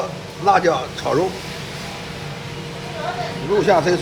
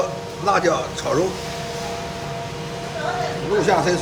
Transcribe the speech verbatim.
辣椒炒肉，肉下菜。